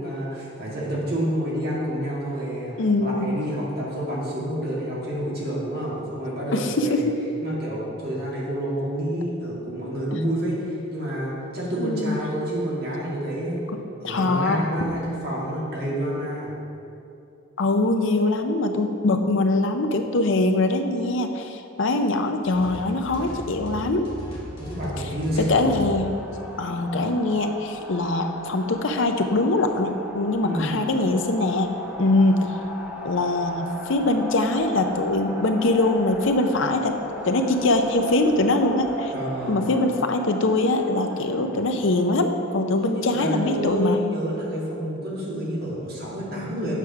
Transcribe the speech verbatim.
Ờ, phải dạy tập trung với đi ăn cùng nhau xong rồi Ừm. lại đi học tập sau bằng xuống một đợt thì học trên hội trường, đúng không? Xong rồi bắt đầu về. Nhưng mà, kiểu, thời gian này vô vô nghĩ ở cùng mọi người cũng vui phết, nhưng mà chắc tụi con trai thôi chứ con gái là như thế ấy, kiểu, Ờ. con gái mang cái phòng nó đầy drama. Ừ, nhiều lắm mà tôi bực mình lắm, kiểu, tôi hiền rồi đó nha, mà mấy con nhỏ trời ơi, nó khó chịu lắm. Thế bảo là như Để kể sao? nghe, ờ, kể nghe là phòng tôi có hai chục đứa lận, nhưng mà có hai Ừm. cái nhà vệ sinh nè. Ừm, là phía bên trái là tụi bên kia luôn, rồi phía bên phải là tụi nó chỉ chơi theo phía của tụi nó luôn á. Ờ, Nhưng mà phía bên phải tụi tôi á là, kiểu, tụi nó hiền lắm, còn tụi bên nhưng trái là mà mấy tụi mà tôi nhớ là cái phòng quân sự hình như ở sáu hay tám người à?